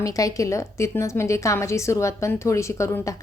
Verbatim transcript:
मी काय केलं तिथनंच म्हणजे कामाची सुरुवात पण थोडीशी करून टाकली.